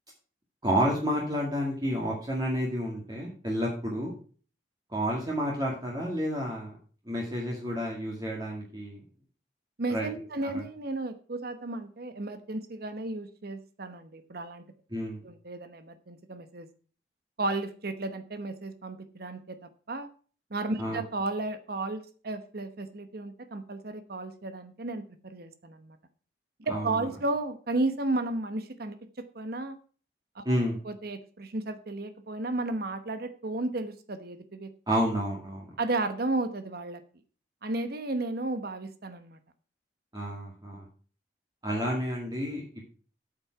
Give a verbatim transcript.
Calls మాట్లాడడానికి option అనేది ఉంటే ఎల్లప్పుడూ కాల్సే మాట్లాడతారా? లేదా మెసేజెస్ గూడా యూజ్ జేయడానికి మెసేజెస్ అనేది ప్రయత్నిస్తారా? నేను ఎక్కువ శాతం అంటే ఎమర్జెన్సీగానే యూజ్ చేస్తానండి. ఇప్పుడు అలాంటి హ్మ్. పరిస్థితి ఉంటే ఏదైనా ఎమర్జెన్సీగా మెసేజ్ కాల్ లిఫ్ట్ చేయట్లేదంటే మెసేజ్ పంపించడానికే తప్ప నార్మల్‌గా ఆ! కాల్ కాల్స్ ఆహ్, ఫె ఫెసిలిటీ ఉంటే కంపల్సరీ కాల్స్ చేయడానికే నేను ప్రిఫర్ చేస్తాననమాట. అంటే అవునా? కాల్స్‌లో కనీసం మనం మనిషి కనిపించకపోయినా ఆహ్, హ్మ్. లేకపోతే ఎక్స్‌ప్రెషన్స్ అవి తెలియకపోయినా మనం మాట్లాడే టోన్ తెలుస్తది ఎదుటి వ్యక్తి అవునవునవును. అది అర్థమవుతది వాళ్ళకి. అనేది నేను భావిస్తాననమాట. ఆహా! అలానే అండి ఇప్